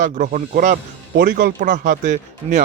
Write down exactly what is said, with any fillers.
গ্রহণ করার পরিকল্পনা হাতে নেওয়া